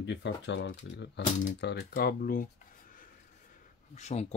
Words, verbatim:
De fapt cealaltă alimentare cablu. Așa un